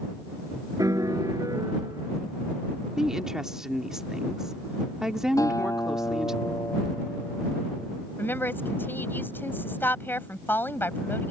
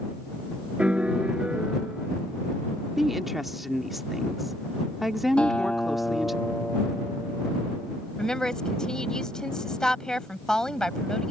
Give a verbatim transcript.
Being interested in these things, I examined more closely into... Remember, its continued use tends to stop hair from falling by promoting